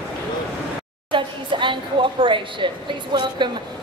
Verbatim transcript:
Studies and Cooperation. Please welcome